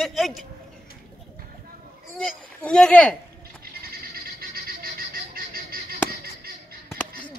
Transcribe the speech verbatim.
Nhớ kìa.